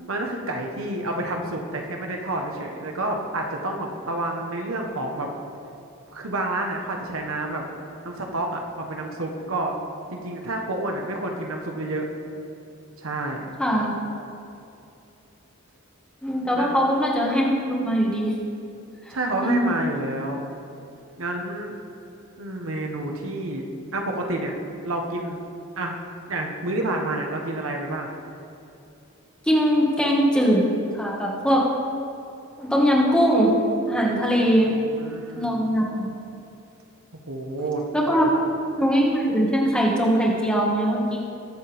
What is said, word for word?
มันก็คือไก่ที่เอาไปทำซุปแต่แค่ไม่ได้ทอดเฉยแล้วก็อาจจะต้องแบบระวังในเรื่องของแบบคือบางร้านเนี่ยเขาจะใช้น้ำแบบน้ำสต๊อกอะเอาไปน้ำซุปก็จริงๆถ้าโป๊ะเนี่ยไม่ควรกินน้ำซุปเยอะๆใช่ค่ะแต่ว่าเขาน่าจะให้ลงมาอยู่ดีใช่เขาให้มาอยู่แล้วงั้นเมนูที่อ่ะปกติเนี่ยเรากินอ่ะอย่างมื้อที่ผ่านมาเนี่ยเรากินอะไรบ้างกินแกงจืดค่ะกับพวกต้มยำกุ้งอาหารทะเลนมยำโอ้โหแล้วก็ตรงนี้อย่างเช่นไข่จงไข่เจียวเนี่ยเมื่อกี้